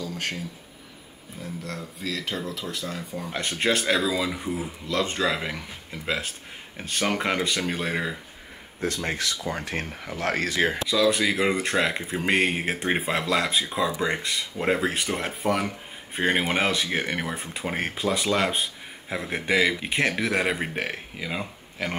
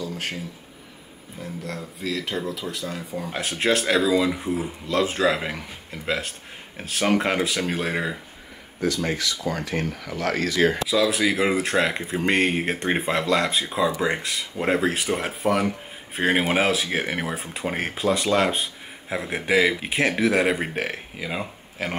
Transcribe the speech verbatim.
machine and uh, V eight turbo torque styling form. I suggest everyone who loves driving invest in some kind of simulator. This makes quarantine a lot easier. So obviously you go to the track. If you're me, you get three to five laps, your car breaks, whatever, you still had fun. If you're anyone else, you get anywhere from twenty plus laps, have a good day. You can't do that every day, you know? And